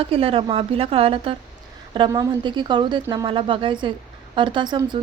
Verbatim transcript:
केलं रमा? अभिला कळालं तर? रमा म्हणते की कळू देत ना, मला बघायचंय. अर्था समजून